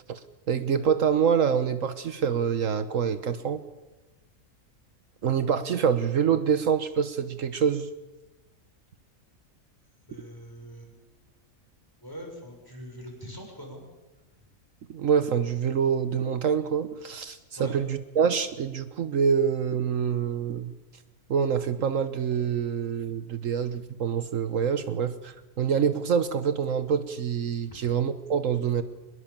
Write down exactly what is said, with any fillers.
Avec des potes à moi, là, on est parti faire, euh, il y a quoi, il y a quatre ans, on est parti faire du vélo de descente, je sais pas si ça dit quelque chose. Euh, ouais, enfin, du vélo de descente, quoi, non? Ouais, enfin, du vélo de montagne, quoi. Ça s'appelle Ouais. du dash, et du coup, ben, euh, ouais, on a fait pas mal de, de D H, du coup, pendant ce voyage. Enfin, bref, on y allait pour ça, parce qu'en fait, on a un pote qui, qui est vraiment fort dans ce domaine.